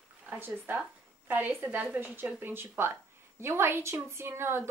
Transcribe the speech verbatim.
acesta, care este de altfel și cel principal. Eu aici îmi țin